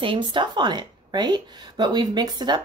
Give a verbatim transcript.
same stuff on it, right? But we've mixed it up